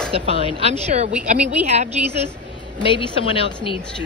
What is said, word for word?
to find. I'm sure we, I mean, we have Jesus. Maybe someone else needs Jesus.